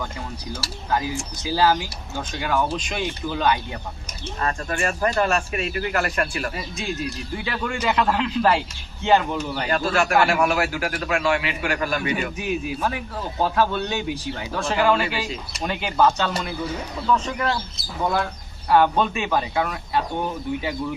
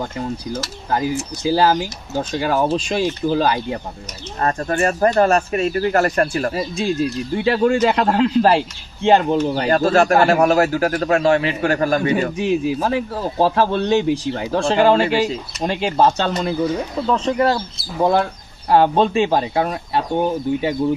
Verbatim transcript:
কেমন ছিল তারই ছেলে আমি, দর্শকেরা অবশ্যই একটু হলো আইডিয়া পাবে ভাই। আচ্ছা তো রিয়াদ ভাই তাহলে আজকের এইটুকুই কালেকশন ছিল? জি জি জি দুইটা গরুই দেখাতাম ভাই, কি আর বলবো ভাই, এত রাতে মানে ভালো ভাই দুটাতে তো প্রায় নয় মিনিট করে ফেললাম ভিডিও। জি জি মানে কথা বললেই বেশি ভাই, দর্শকেরা অনেকে অনেকে বাচাল মনে করবে, তো দর্শকেরা বলার বলতেই পারে, কারণ এত দুইটা গরু